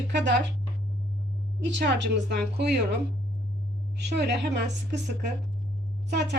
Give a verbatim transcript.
kadar iç harcımızdan koyuyorum. Şöyle hemen sıkı sıkı, zaten